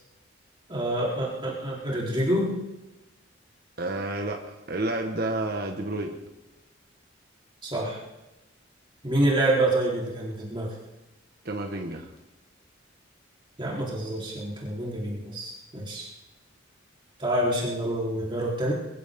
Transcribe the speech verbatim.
آه آه آه آه. رودريجو. آه لا، اللاعب ده دي بروين. صح. مين اللاعب بقى طيب اللي كان في دماغك؟ كامافينجا. يا عم ما تهزرش يعني، كان بينا مين بس؟ ماشي. تعالى يا باشا، يلا نجرب تاني.